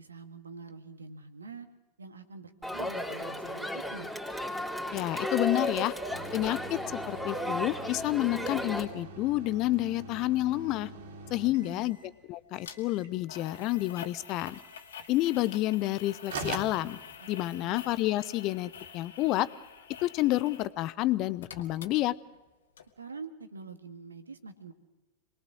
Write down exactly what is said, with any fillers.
bisa mempengaruhi gen mana yang akan bertambah. Ya, itu benar ya. Penyakit seperti flu bisa menekan individu dengan daya tahan yang lemah, sehingga gen mereka itu lebih jarang diwariskan. Ini bagian dari seleksi alam, di mana variasi genetik yang kuat itu cenderung bertahan dan berkembang biak. Sekarang teknologi medis makin